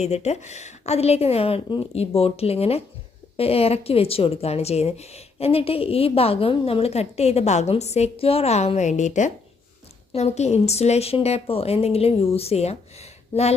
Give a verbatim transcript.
ചെയ്തിട്ട് അതിലേക്ക് ഈ ബോട്ടിൽ ഇങ്ങനെ ഇറക്കി വെച്ച് കൊടുക്കുകയാണ് ചെയ്യുന്നത്. എന്നിട്ട് ഈ ഭാഗം നമ്മൾ കട്ട് ചെയ്ത ഭാഗം സെക്യൂർ ആകാൻ വേണ്ടിയിട്ട് നമുക്ക് ഇൻസുലേഷൻ ടേപ്പോ എന്തെങ്കിലും യൂസ് ചെയ്യാം. നല്ല